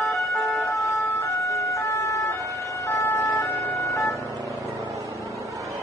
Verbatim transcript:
(no speech)